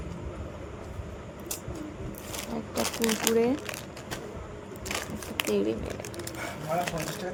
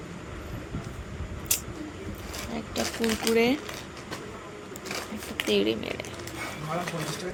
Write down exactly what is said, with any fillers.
একটা কুরকুরে, একটা তেড়ে মেরে।